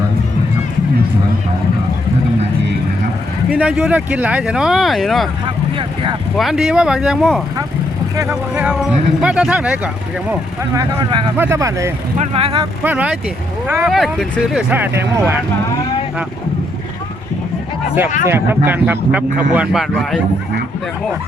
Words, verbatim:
สวนต่อกับท่านกำนันเองนะครับมีนายยุทธกินหลายแต่น้อยเนาะครับเพียบเพียบหวานดีว่าบางแตงโมครับโอเคครับโอเคครับมาจากทางไหนก่อนแตงโมบ้านหวานครับบ้านหวานครับมาจากบ้านไหนบ้านหวานครับบ้านหวานติขึ้นซื้อด้วยซาแตงโมหวานแซ่บแซ่บครับกันครับครับขบวนบ้านหวานแตงโม